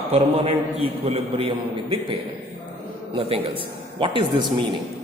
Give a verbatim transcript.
permanent equilibrium with the parent. Nothing else. What is this meaning?